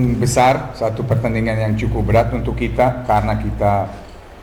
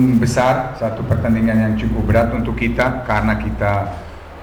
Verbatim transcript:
besar, satu pertandingan yang cukup berat untuk kita karena kita